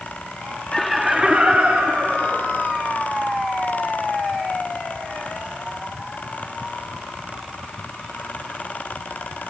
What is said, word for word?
(no speech)